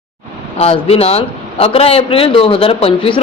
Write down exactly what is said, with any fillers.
आज दिनांक अकरा एप्रिल दोन हजार पंचवीस